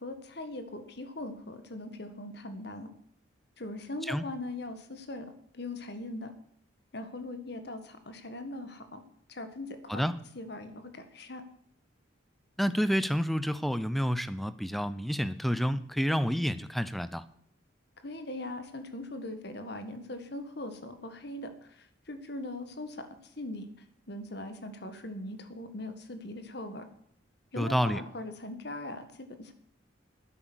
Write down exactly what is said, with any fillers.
和菜叶果皮混合就能平衡碳氮了。煮香的行，话呢，要撕碎了，不用裁阴的。然后落叶、稻草晒干更好，这样分解快，好的。气味儿也会改善。那堆肥成熟之后，有没有什么比较明显的特征可以让我一眼就看出来的？可以的呀，像成熟堆肥的话，颜色深褐色或黑的，质质呢松散细腻，闻起来像潮湿的泥土，没有刺鼻的臭味儿。有有道理。芽儿或者残渣儿呀，基本